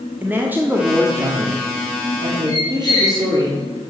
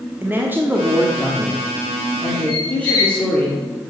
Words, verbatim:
Imagine the war done. And the future of the story